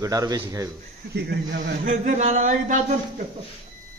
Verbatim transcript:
ওটা আরো বেশি খাইব।